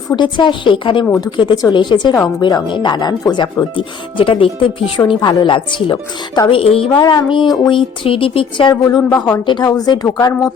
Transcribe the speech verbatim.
ফুটেছে আর সেখানে মধু খেতে চলে এসেছে রং বেরঙের নানান প্রজাপতি, যেটা দেখতে ভীষণই ভালো লাগছিল। তবে এইবার আমি ওই থ্রি ডি পিকচার বলুন বা হন্টেড হাউসে ঢোকার মতো